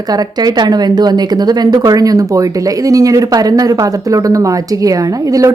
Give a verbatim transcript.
കറക്റ്റായിട്ടാണ് വെന്ത് വന്നേക്കുന്നത്, വെന്ത് കുഴഞ്ഞൊന്നും പോയിട്ടില്ല. ഇതിനി ഞാനൊരു പരന്ന ഒരു പാത്രത്തിലോട്ടൊന്ന് മാറ്റുകയാണ്. ഇതിലോട്ട്